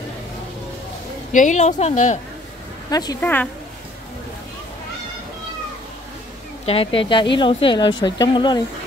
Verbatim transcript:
여기楼上的那其他 chạy chạy chạy ít lâu xe là sợi trong một luôn đi